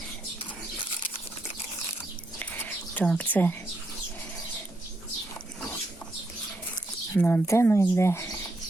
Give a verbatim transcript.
Так, це на антенну йде.